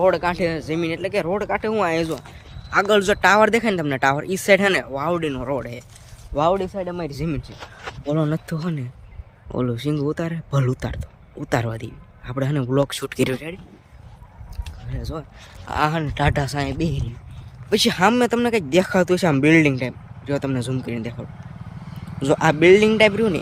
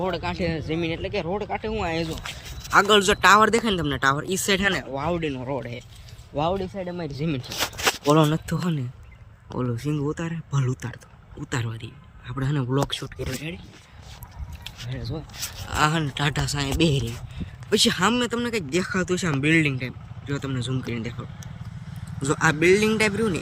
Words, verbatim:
road કાંઠે જમીન એટલે કે રોડ કાંઠે હું આવ્યો આગળ જો ટાવર દેખાય ને તમને ટાવર ઈ સાઈડ હે ને વાવડીનો રોડ હે વાવડી સાઈડ અમારી જમીન છે ઓલો નથો હે ને ઓલો સિંગ ઉતારે ભલ ઉતારતો ઉતારવા દે આપણે હે ને બ્લોક શૂટ કર્યો રેડી જો આ હે ને ટાટા સાંઈ બેહરી પછી સામે તમને કંઈક દેખાતું છે આમ બિલ્ડિંગ ટાઈપ જો તમને ઝૂમ કરીને દેખાડું જો આ બિલ્ડિંગ ટાઈપ રહ્યું ને